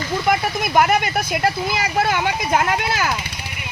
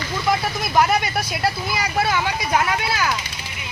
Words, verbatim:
পুকুর পাড়টা তুমি বানাবে তো সেটা তুমি একবারও আমাকে জানাবে না?